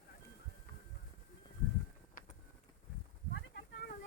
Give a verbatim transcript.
(no speech)